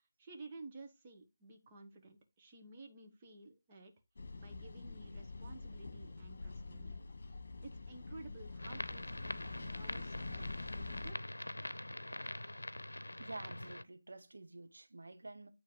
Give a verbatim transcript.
She didn't just say, be confident. She made me feel it by giving me responsibility and trusting me. It's incredible how trust can empower someone, isn't it? Yeah, absolutely. Trust is huge. My grandma